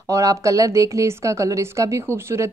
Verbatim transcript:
और आप कलर देख ले इसका, कलर इसका भी खूबसूरत